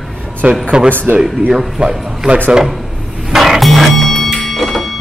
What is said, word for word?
So it covers the, the ear like, like so.